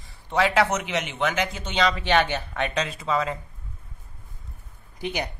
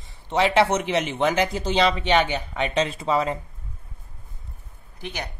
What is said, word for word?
तो iota four की value one रहती है, तो यहाँ पे क्या आ गया iota raise to power M, ठीक है।